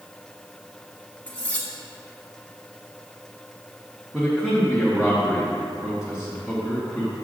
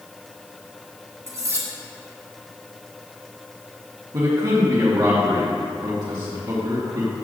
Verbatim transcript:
But it couldn't be a robbery, protested Hooker quickly.